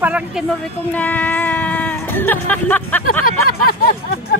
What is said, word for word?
Parang kinuri kong na...